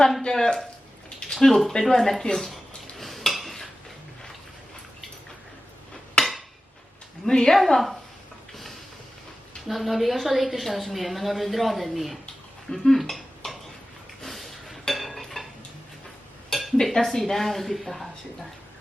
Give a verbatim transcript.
มันจะหลุดไปด้วยแมทธิวMye då? När, när du gör så lite känns det mer, men när du drar det mer. Mhm. Byta sida eller byta här sida.